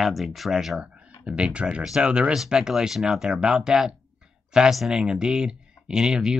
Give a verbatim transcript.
have the treasure, the big treasure. So there is speculation out there about that. Fascinating indeed. Any of you